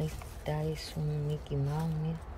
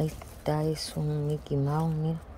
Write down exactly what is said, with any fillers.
Esta es un Mickey Mouse, mira.